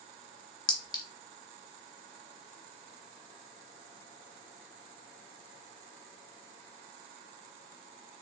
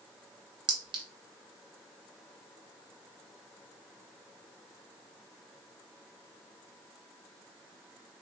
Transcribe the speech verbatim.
(no speech)